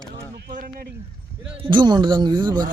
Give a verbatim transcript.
Zoom பண்ணுதாங்க இது பாரு.